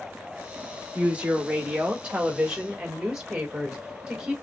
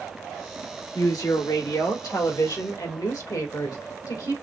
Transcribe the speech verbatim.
Use your radio, television, and newspapers to keep